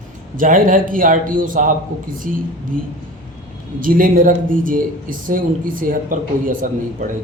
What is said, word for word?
जाहिर है कि आरटीओ साहब को किसी भी ज़िले में रख दीजिए, इससे उनकी सेहत पर कोई असर नहीं पड़ेगा।